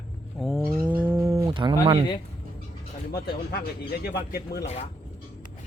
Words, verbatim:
โอ้ถังน้ำมันนี่มอเตอร์มันพังกันอีกแล้วเยอะมากเจ็ดหมื่นหรอวะ